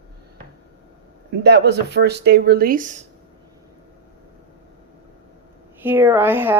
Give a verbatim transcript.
And that was a first day release. Here I have